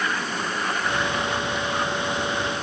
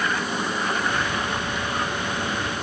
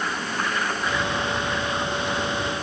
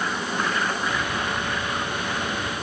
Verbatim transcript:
(no speech)